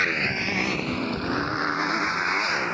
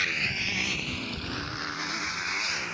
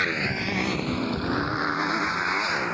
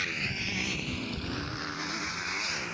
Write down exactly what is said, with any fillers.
(no speech)